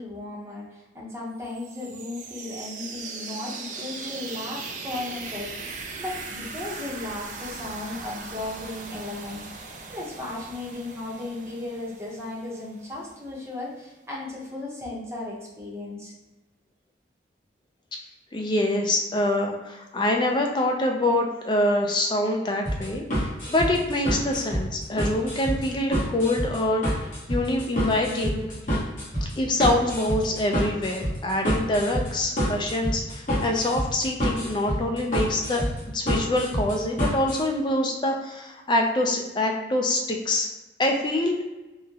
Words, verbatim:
warmer, and sometimes the room feels empty, not because you laugh for nothing, but because the laughter sound absorbing elements. It's fascinating how the interior is designed isn't just visual and it's a full sensor experience. Yes, uh, I never thought about uh, sound that way, but it makes the sense. A room can feel cold or uni- inviting if sound moves everywhere. Adding the rugs, cushions, and soft seating not only makes the its visual cozy but also improves the actos- acoustics. I feel